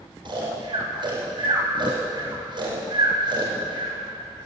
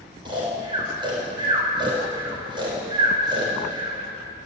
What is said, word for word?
(no speech)